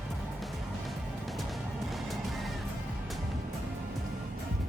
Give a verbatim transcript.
(no speech)